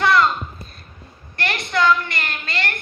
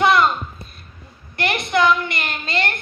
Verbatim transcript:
song. This song name is